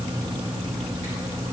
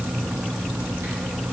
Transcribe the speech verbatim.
(no speech)